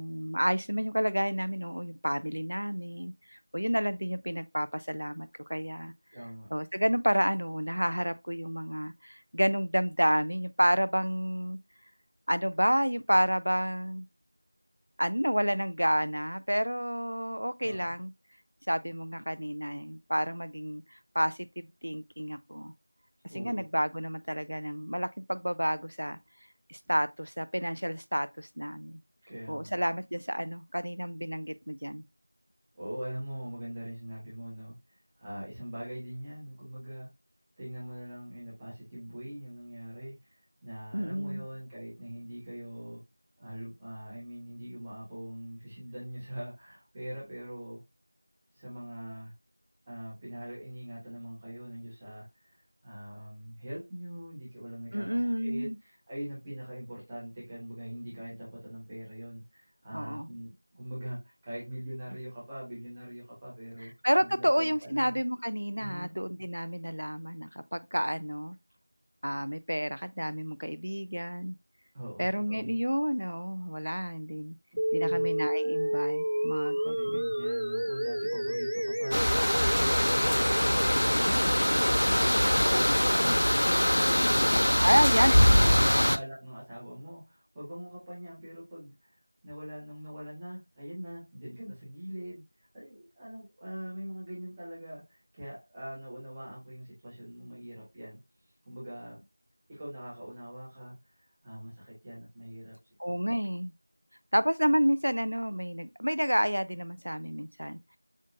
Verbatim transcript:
Hmm, maayos naman yung kalagayan namin noon, yung family namin. O yun na lang din yung pinagpapasalamat ko kaya Tama. oo, sa gano'ng paraan, oo, nahaharap ko yung mga gano'ng damdamin, yung para bang ano ba, yung para bang ano, nawalan ng gana. Pero okey Oo. lang. Sabi mo nga kanina, eh, para maging positive thinking ako. Buti nga Oo. nagbago naman talaga ng malaking pagbabago sa status, sa financial status namin. Kaya Oo, nga. salamat diyan sa ano, kaninang binanggit mo diyan. Oo, alam mo maganda rin sinabi mo 'no. Ah, isang bagay din 'yan kumbaga tingnan mo na lang in a positive way yung nangyari na alam mo Mm. 'yun, kahit na hindi kayo, ah, lub ah, I mean hindi umaapaw ang sisindan niyo sa pera pero sa mga, ah, pinahalaga iniingatan naman kayo ng Diyos sa, um, health niyo, hindi ka walang nagkakasakit. Mm. Ayun ang pinakaimportante kumbaga hindi kayang tapatan ng pera 'yun. At Oo. hmm, kumbaga kahit milyonaryo ka pa, bilyonaryo ka pa, pero Pero 'pag totoo nakuha yung ka na sinabi mo kanina, ha, mhm. doon din namin nalaman na kapagka ano, ah, may pera ka, dami mong kaibigan. Oo, Pero totoo ngayon 'yun. iyon, oo, wala hindi hindi na Mm. kami nai-invite, mga May gano'n. ganyan, oo, dati paborito ka pa. Tignan mo magbabago ang bango mo, ba't nagtatrabaho ka na naman ngayon? Lalo sa mga anak ng asawa mo, pabango ka pa niyan pero 'pag nawala nung nawalan na, ayan na, diyan ka na sa gilid. Ay alam ah, may mga ganyan talaga. Kaya, ah, naunawaan ko yung sitwasyon mo, mahirap 'yan. Kumbaga ikaw nakakaunawa ka, ah, masakit 'yan at mahirap si Oo nga, eh. Tapos naman minsan ano, may nag may nag-aaya din naman sa'min minsan.